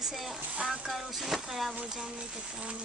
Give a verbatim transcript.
से आकर उसमें खराब हो जाने के कारण